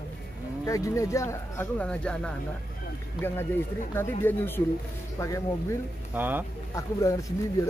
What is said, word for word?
Kayak gini aja, aku nggak ngajak anak-anak, nggak ngajak istri, nanti dia nyusul pakai mobil, ha? Aku berangkat sini biar